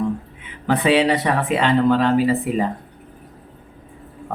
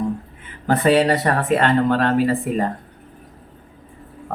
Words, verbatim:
Masaya na siya kasi ano, marami na sila.